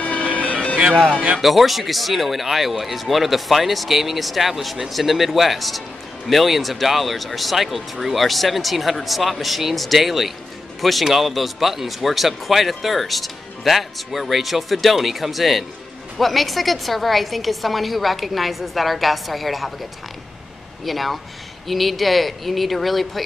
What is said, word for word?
The Horseshoe Casino in Iowa is one of the finest gaming establishments in the Midwest. Millions of dollars are cycled through our seventeen hundred slot machines daily. Pushing all of those buttons works up quite a thirst. That's where Rachel Fedoni comes in. What makes a good server, I think, is someone who recognizes that our guests are here to have a good time. You know, you need to you need to really put